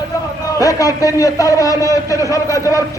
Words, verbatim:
বেকারদের নিয়ে তার বাহানা হচ্ছে সরকার জবাব